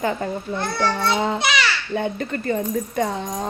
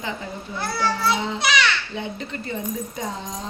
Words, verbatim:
தாத்தா லட்டு குட்டி வந்துட்டா.